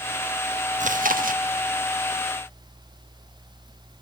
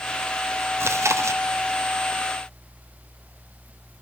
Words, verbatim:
(no speech)